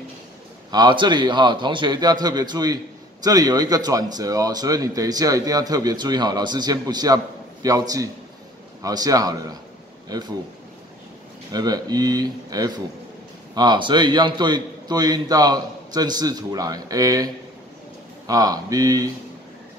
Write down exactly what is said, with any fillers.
好，这里哈、哦，同学一定要特别注意，这里有一个转折哦，所以你等一下一定要特别注意哈。老师先不下标记，好，下好了啦 ，F， 对不对 ？E F， 啊，所以一样对对应到正视图来 A， 啊 B